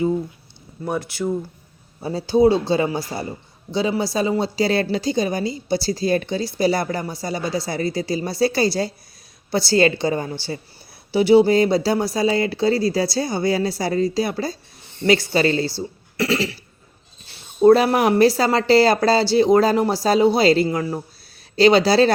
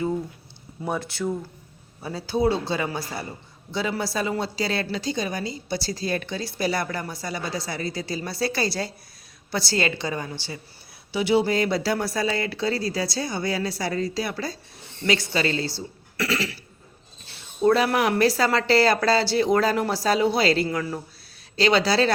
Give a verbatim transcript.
મરચું અને થોડો ગરમ મસાલો. ગરમ મસાલો હું અત્યારે એડ નથી કરવાની, પછીથી એડ કરીશ. પહેલાં આપણા મસાલા બધા સારી રીતે તેલમાં શેકાઈ જાય પછી એડ કરવાનો છે. તો જો મેં બધા મસાલા એડ કરી દીધા છે. હવે આને સારી રીતે આપણે મિક્સ કરી લઈશું. ઓળામાં હંમેશા માટે આપણા જે ઓળાનો મસાલો હોય રીંગણનો એ વધારે